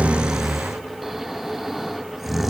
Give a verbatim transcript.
(no speech)